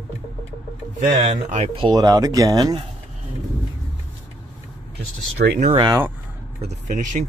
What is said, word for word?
Then I pull it out again just to straighten her out for the finishing